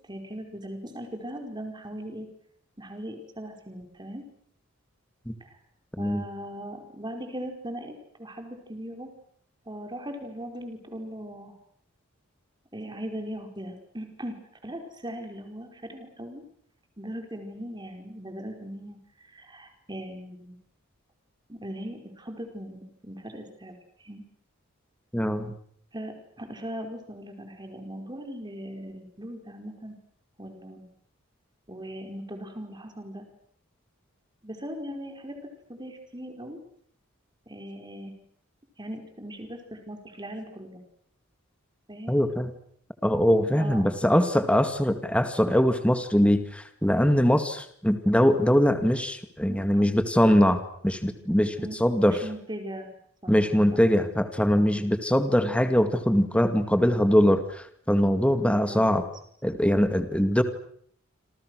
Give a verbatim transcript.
هي كانت بتلاتين ألف دهب، ده من حوالي إيه من حوالي سبع سنين. تمام. تمام. فبعد كده اتزنقت وحبت تبيعه، فراحت للراجل بتقول له إيه عايزة أبيعه كده. فلقت السعر اللي هو فرق قوي لدرجة إن هي يعني لدرجة إن هي اللي هي اتخضت من فرق السعر. فاهم؟ فبص أقول لك على حاجة، موضوع الفلوس ده عامة والتضخم اللي حصل ده بسبب يعني حاجات اقتصادية كتير أوي، يعني مش بس في مصر، في العالم كله. فاهم؟ ايوه فعلا. اه هو فعلا، اه بس اثر اثر اثر قوي في مصر ليه؟ لان مصر دو دوله مش يعني مش بتصنع، مش بت مش مش بتصدر، منتجة. صح مش صح. منتجه، ف- فما مش بتصدر حاجه وتاخد مقا- مقابلها دولار. فالموضوع بقى بالظبط. صعب. يعني ال- الدول